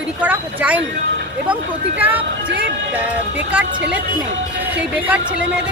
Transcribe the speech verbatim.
তৈরি করা যায়নি এবং প্রতিটা যে বেকার ছেলে মেয়ে সেই বেকার ছেলে মেয়েদের